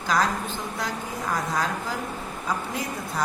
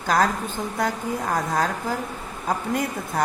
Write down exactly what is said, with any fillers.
कार्यकुशलता के आधार पर अपने तथा